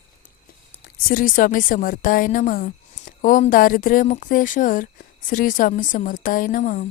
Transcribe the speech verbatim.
श्री स्वामी समर्थाय नमः. ओम दारिद्र्य मुक्तेश्वर श्री स्वामी समर्थाय नमः.